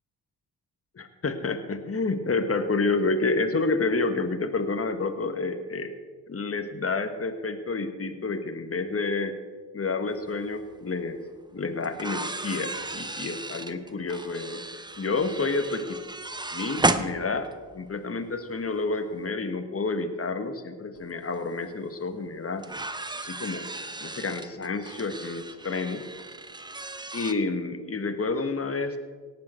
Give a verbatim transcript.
Está curioso, es que eso es lo que te digo, que muchas personas de pronto eh, eh, les da este efecto distinto de que en vez de, de darles sueño, les, les da energía. Y, y es bien curioso eso. Yo soy de tu equipo. A mí me da completamente sueño luego de comer y no puedo evitarlo. Siempre se me adormece los ojos, me da así como ese cansancio extremo. Y, y recuerdo una vez